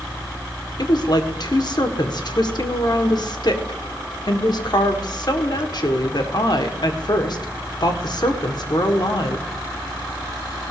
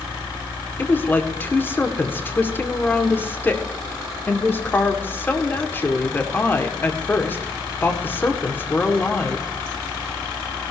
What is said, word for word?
It was like two serpents twisting around a stick, and was carved so naturally that I, at first, thought the serpents were alive.